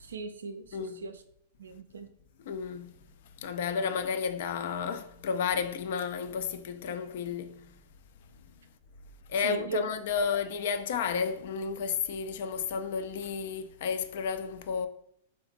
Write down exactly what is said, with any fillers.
Sì, sì, sì, Mm. sì, assolutamente. Mm. Vabbè, allora magari è da provare prima in posti più tranquilli. E hai Sì, avuto io modo di viaggiare in questi, diciamo, stando lì, hai esplorato un po'.